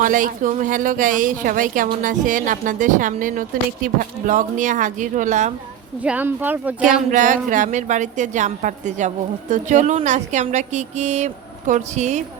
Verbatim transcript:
আলাইকুম hello guys, সবাই কেমন আছেন? আপনাদের সামনে নতুন একটি ব্লগ নিয়ে হাজির হলাম। জাম পাড়বো, আমরা গ্রামের বাড়িতে জাম পাড়তে যাব। তো চলুন আজকে আমরা কি কি করছি